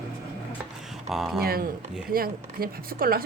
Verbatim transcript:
아, 그냥 예. 그냥 그냥 밥 숟갈로 하셔도